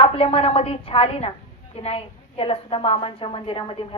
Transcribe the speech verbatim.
आपल्या मनामध्ये इच्छा आली ना की नाही याला सुद्धा मामांच्या मंदिरामध्ये